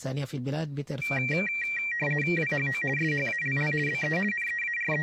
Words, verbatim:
ثانية في البلاد بيتر فاندر، ومديرة المفوضية ماري هيلين،